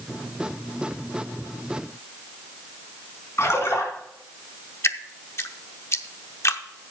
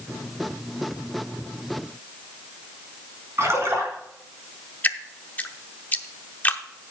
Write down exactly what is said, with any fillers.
(no speech)